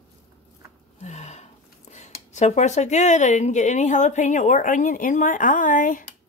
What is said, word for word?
So far so good. I didn't get any jalapeno or onion in my eye.